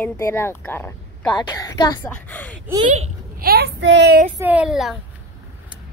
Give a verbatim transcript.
de la cara, ca casa. Y este es el